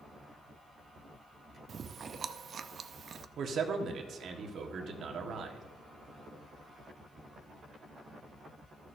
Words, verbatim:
For several minutes, Andy Foger did not arrive.